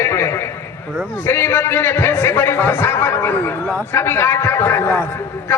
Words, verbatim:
श्रीमती ने फिर से बड़ी खुशामद की, कभी आटा भरा